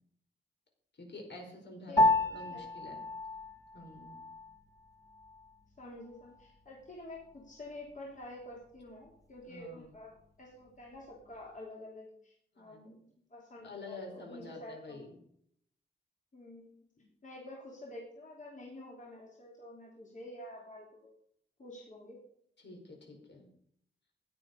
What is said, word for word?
क्योंकि ऐसे समझाना ठीक थोड़ा है। मुश्किल है। हम। समझे समझे। अ, ठीक है, मैं खुद से भी एक बार ट्राई करती हूँ, क्योंकि हाँ अ, ऐसा होता है ना, सबका अलग अलग हाँ, पसंद अलग होता है, अलग तो समझ मुझे आता है, शायद वही। हम्म, मैं एक बार खुद से देखती हूँ, अगर नहीं होगा मेरे से तो मैं तुझे या भाई को पूछ लूंगी। ठीक है ठीक है।